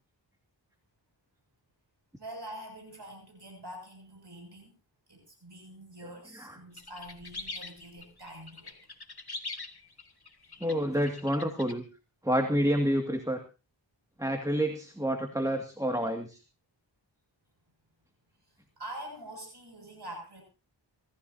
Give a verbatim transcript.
Well, I have been trying to get back into painting. It's been years since I really dedicated time to it. Oh, that's wonderful. What medium do you prefer? Acrylics, watercolors, or oils? I am mostly using acrylic